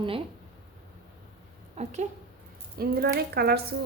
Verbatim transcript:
ఉన్నాయి. ఓకే, ఇందులోనే కలర్స్